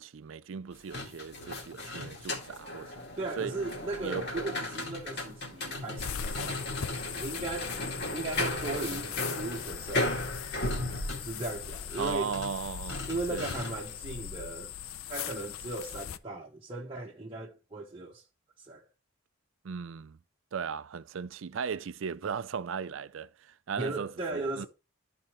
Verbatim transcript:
期美军不是有一些就是有些驻扎或什么，对啊，所以可是那个如果不是那个时期开始的话，应该应该会多于十五 percent， 是这样讲，因为、哦、因为那个还蛮近的，它可能只有三代，三代应该不会只有十 percent。嗯，对啊，很生气，他也其实也不知道从哪里来的，然后那时候对，有的